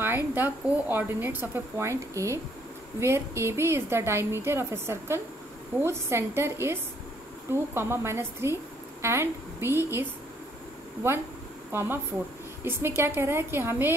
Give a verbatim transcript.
Find the coordinates of a point A where A B is the diameter of a circle whose center is two comma minus three and B is one comma four. इसमें क्या कह रहा है कि हमें